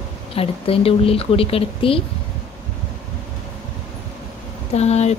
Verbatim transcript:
അടുത്തതിൻ്റെ ഉള്ളിൽ കൂടി കടത്തി താഴെ